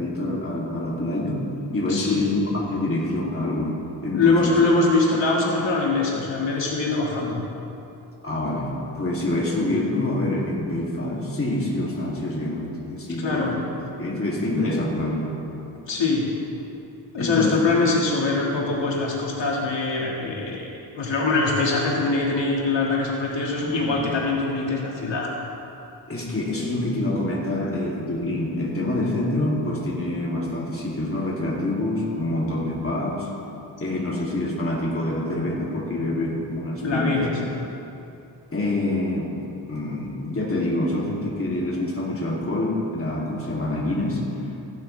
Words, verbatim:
a, al otro año. Y vuestro equipo a qué dirección va Lo hemos, lo entonces. hemos visto, la vamos a empezar a la inglesa, o sea, en vez de subiendo, bajando. Ah, vale. Pues si vais subiendo, a ver, empieza. Sí, sí, os está, sí os veo. Entonces, sí, Claro, entonces te interesa jugarlo. sí. O sea, nuestro Entonces, plan es eso, ver un poco pues, las costas, ver. eh, pues luego los paisajes que tiene que tener, la verdad que son preciosos, igual que también Dublín, que es la ciudad. es que eso es lo que quiero comentar de Dublín. El tema del centro, pues tiene bastantes sitios, ¿no? Recreativos, un montón de pubs. Eh, no sé si eres fanático de la cerveza, porque beben unas La vida, cuantas. sí. Eh, mm, ya te digo, son gente que les gusta mucho el alcohol, la, ¿cómo se llama? La Guinness.